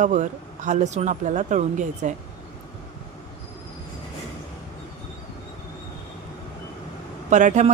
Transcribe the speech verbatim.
वर हा लसूण आपल्याला तळून घ्यायचा आहे। पराठ्यामध्ये